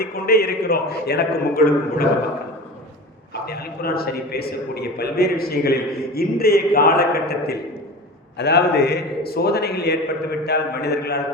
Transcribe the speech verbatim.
கொண்டே இருக்கிறோம். எனக்கும் உங்களுக்கும் உலக மக்கள் அப்படி அல் குர்ஆன் சரி பேசக்கூடிய பல்வேறு விஷயங்களில் இன்றைய காலகட்டத்தில், அதாவது சோதனைகள் ஏற்பட்டு விட்டால் மனிதர்களால்